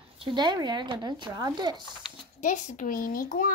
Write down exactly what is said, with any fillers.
Today we are going to draw this. This green iguana.